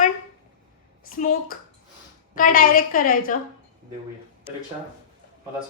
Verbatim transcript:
पण स्मोक का डायरेक्ट करायचं देऊया त्यापेक्षा मला